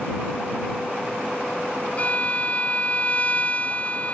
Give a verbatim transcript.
(no speech)